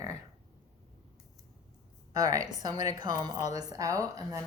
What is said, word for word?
All right, so I'm gonna comb all this out and then